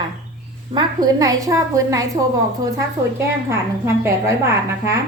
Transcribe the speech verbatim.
มักผืนไหนชอบผืนไหนโทรบอกโทรทักโทรแจ้งค่ะ หนึ่งพันแปดร้อย บาทนะคะ